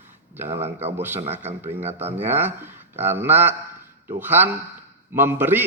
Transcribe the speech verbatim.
Janganlah engkau bosan akan peringatannya, karena Tuhan memberi